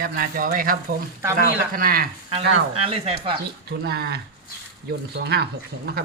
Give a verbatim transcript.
แคปหน้าจอไว้ครับผมตามนี้พัฒนาเก้ามิถุนายนสองห้าหกหกนะครับ